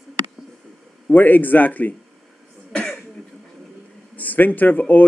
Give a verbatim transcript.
Where exactly? Sphincter of